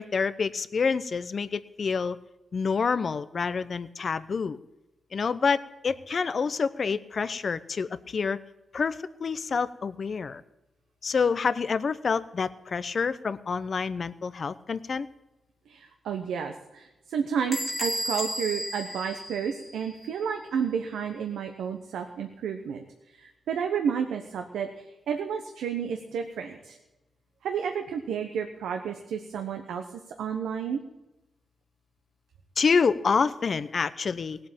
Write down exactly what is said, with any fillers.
therapy experiences make it feel normal rather than taboo, you know, but it can also create pressure to appear perfectly self aware. So, have you ever felt that pressure from online mental health content? Oh, yes. Sometimes I scroll through advice posts and feel like I'm behind in my own self improvement. But I remind myself that everyone's journey is different. Have you ever compared your progress to someone else's online? Too often, actually.